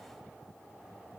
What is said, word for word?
(no speech)